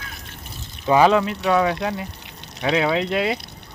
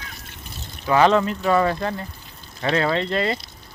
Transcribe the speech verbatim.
તો હાલો મિત્રો હવે છે ને ઘરે વહી જઈએ